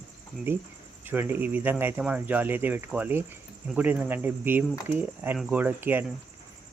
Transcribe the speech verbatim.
ఉంది చూడండి. ఈ విధంగా అయితే మనం జాలీ అయితే పెట్టుకోవాలి. ఇంకోటి ఏంటంటే బీమ్కి అండ్ గోడకి అండ్